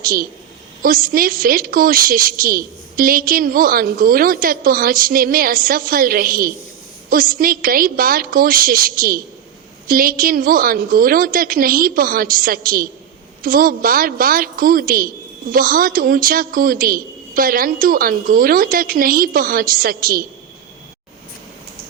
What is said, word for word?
की। उसने फिर कोशिश की, लेकिन वो अंगूरों तक पहुंचने में असफल रही। उसने कई बार कोशिश की, लेकिन वो अंगूरों तक नहीं पहुंच सकी। वो बार बार कूदी, बहुत ऊंचा कूदी, परंतु अंगूरों तक नहीं पहुंच सकी।